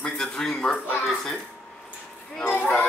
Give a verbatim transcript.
Meet the dreamer, like they say. Now we got